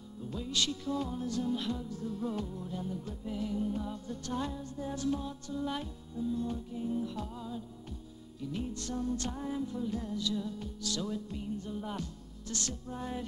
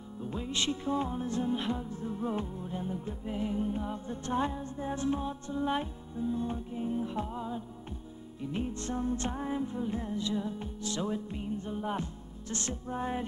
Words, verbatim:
The way she corners and hugs the road and the gripping of the tires, there's more to life than working hard. You need some time for leisure, so it means a lot to sit right